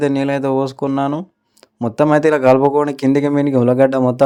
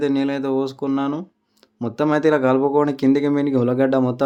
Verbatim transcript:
నీళ్ళైతే పోసుకున్నాను. మొత్తం అయితే ఇలా కలుపుకొని కిందికి మీనికి ఉల్లగడ్డ మొత్తం